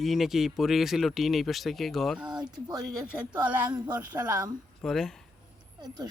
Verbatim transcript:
ই নাকি পড়ে গেছিল টিন এই পাশ থেকে ঘর পড়ে গেছে তলে আমি বসলাম পরে